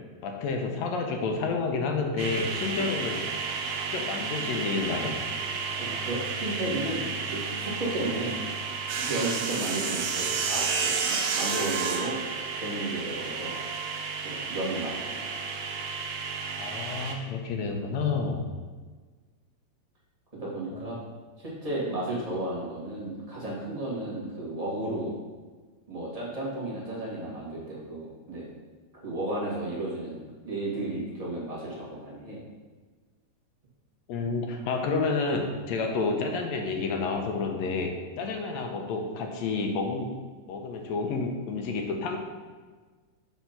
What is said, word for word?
마트에서 사가지고 사용하긴 하는데 실제로는 직접 만드시나요? 그 스킨터는 속도 때문에 연을 진짜 많이 들었어요. 가져오고 연을 많이. 아, 그렇게 되는구나. 그러다 보니까 실제 맛을 좌우하는 거는 가장 큰 거는 그 웍으로 뭐 짬뽕이나 짜장이나 만들 때도 네, 그 웍 안에서 이루어지는 얘들이 결국엔 맛을 좌우 많이 해. 음, 아, 그러면은 제가 또 짜장면 얘기가 나와서 그런데 짜장면하고 또 같이 먹, 먹으면 좋은 음식이 또 탕?